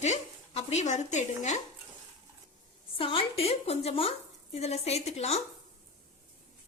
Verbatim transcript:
அப்படியே வறுத்து எடுங்க. சால்ட்டு கொஞ்சமா இதுல சேர்த்துக்கலாம்.